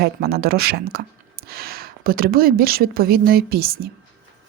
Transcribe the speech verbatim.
гетьмана Дорошенка. Потребує більш відповідної пісні.